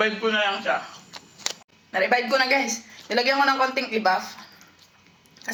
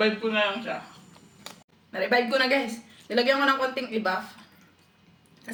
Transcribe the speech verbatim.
Revive ko na lang siya. Na-revive ko na guys. Nilagyan ko ng konting i-buff.